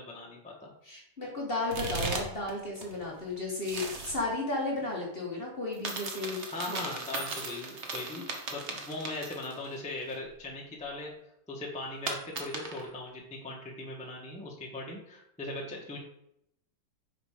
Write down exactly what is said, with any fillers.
बना नहीं पाता। मेरे को दाल बताओ, आप दाल कैसे बनाते हो? जैसे सारी दालें बना लेते होगे ना, कोई भी जैसे। हाँ हाँ, दाल तो कोई कोई भी, बस वो मैं ऐसे बनाता हूँ, जैसे अगर चने की दाल है तो उसे पानी में रख के थोड़ी देर छोड़ता हूँ, जितनी क्वांटिटी में बनानी है उसके अकॉर्डिंग। जैसे अगर च- क्यों